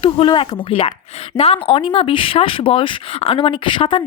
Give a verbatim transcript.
মৃত্যু হলো এক মহিলার। নাম অনিমা বিশ্বাস, বয়স আনুমানিক সাতান্ন।